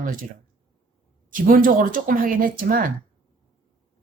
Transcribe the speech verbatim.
테크놀로지로 기본적으로 조금 하긴 했지만